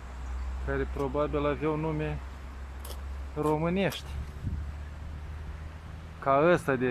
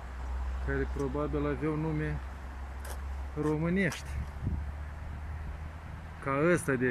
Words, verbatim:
care probabil aveau nume românești, ca ăsta de